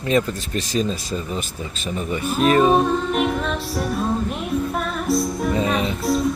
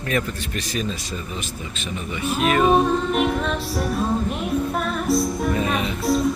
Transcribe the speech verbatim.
Μία από τις πισίνες εδώ στο ξενοδοχείο. Ναι.